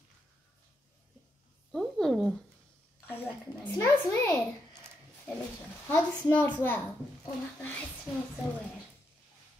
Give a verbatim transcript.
Ooh. I recommend it. Smells weird. Delicious. How does it smell as well? Oh my god, it smells so weird.